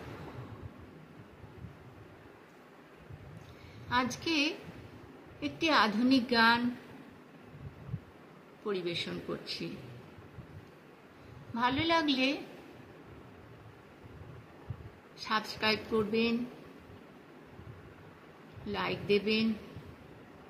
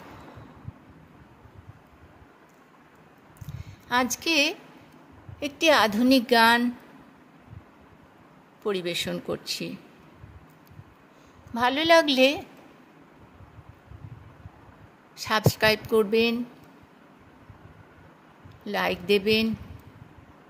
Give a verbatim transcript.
আজকে একটি আধুনিক গান পরিবেশন করছি। ভালো লাগলে সাবস্ক্রাইব করবেন, লাইক দেবেন।